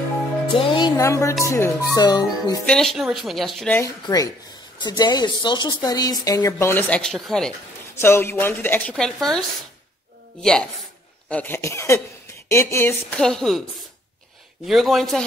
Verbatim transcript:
Day number two. So we finished enrichment yesterday. Great. Today is social studies and your bonus extra credit. So you want to do the extra credit first? Yes. Okay. It is Cahoots. You're going to